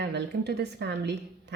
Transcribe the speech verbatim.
Welcome to this family.